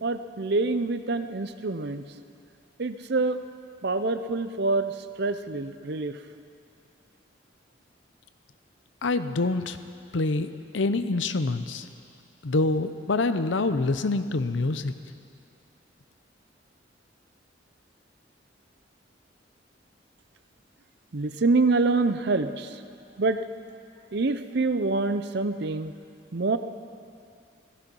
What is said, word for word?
or playing with an instruments. It's uh, powerful for stress rel- relief. I don't play any instruments, though, but I love listening to music. Listening alone helps, but if you want something more